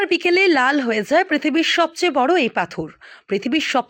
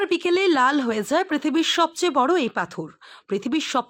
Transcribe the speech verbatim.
বিকেলে লাল হয়ে যায় পৃথিবীর সবচেয়ে বড় এই পাথর। পৃথিবীর সব